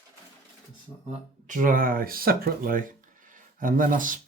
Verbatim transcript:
Just let that dry separately, and then I